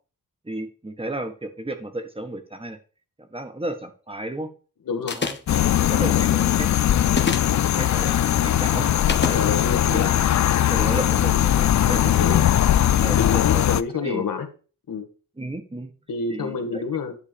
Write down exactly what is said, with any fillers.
Thì mình thấy là, kiểu, cái việc mà dậy sớm buổi sáng này này, cảm giác nó rất là sảng khoái, đúng không? Đúng rồi. Nó bắt đầu ngày một cách một cách, gọi là, tỉnh táo và nó không chỉ là cho năng lượng của mình. Vậy thì, ờ, Mình đồng ý, đồng ý quan điểm của bạn ấy. Ừm, ừm hứm, ừm, thì theo thì mình thì đấy. đúng là